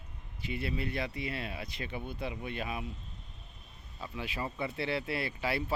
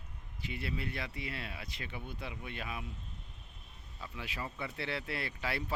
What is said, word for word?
चीज़ें मिल जाती हैं। अच्छे कबूतर वो यहाँ हम अपना शौक़ करते रहते हैं, एक टाइम